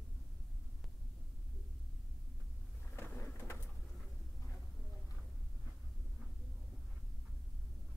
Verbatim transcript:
(no speech)